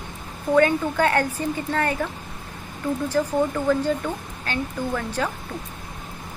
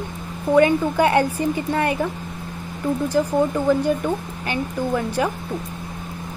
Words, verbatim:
Four and to का LCM कितना आएगा, टू टू जो फोर, टू वन जो टू एंड टू वन जो टू।